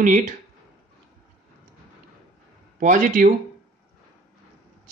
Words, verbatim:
unit positive